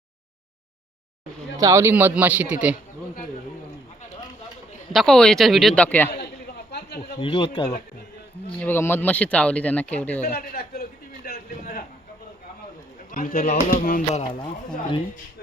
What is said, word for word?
चावली मधमाशी तिथे. दाखव याच्या व्हिडिओत दाखवूया. व्हिडिओत काय हे बघा मधमाशी चावली त्यांना केवढे बघा. मी तर लावला म्हणून बाहेर आला.